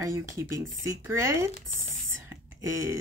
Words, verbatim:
Are you keeping secrets? Is